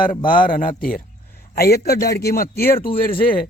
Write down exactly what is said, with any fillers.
બાર અને તેર આ એક જ ડાળકીમાં તેર તુવેર છે